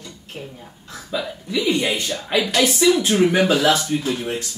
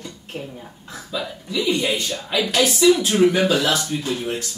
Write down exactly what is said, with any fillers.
Kenya. But really, Aisha, I, I seem to remember last week when you were explaining